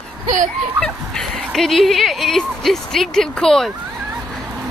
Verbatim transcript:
Can you hear its distinctive call?